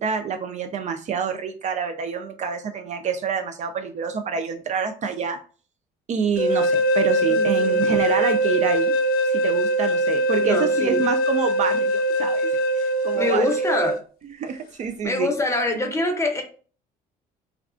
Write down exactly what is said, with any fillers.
la comida es demasiado rica, la verdad yo en mi cabeza tenía que eso era demasiado peligroso para yo entrar hasta allá y no sé, pero sí, en general hay que ir ahí, si te gusta, no sé, porque no, eso sí, sí es más como barrio, ¿sabes? Como me barrio. gusta, sí, sí, me sí. gusta, la verdad, yo quiero que